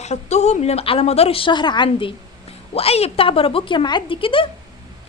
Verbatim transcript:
احطهم على مدار الشهر عندي. واي بتاع برابوكيا معدي كده